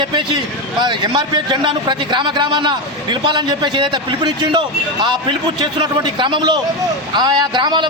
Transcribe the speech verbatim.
చెప్పేసి ఎంఆర్పీఎస్ జెండాను ప్రతి గ్రామ గ్రామాన నిలపాలని చెప్పేసి ఏదైతే పిలుపునిచ్చిండో ఆ పిలుపు చేస్తున్నటువంటి క్రమంలో ఆయా గ్రామాల